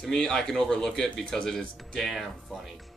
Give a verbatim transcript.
To me, I can overlook it because it is damn funny.